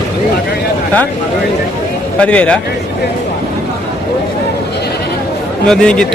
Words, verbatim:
పదివేలా ఇంకా దీనికి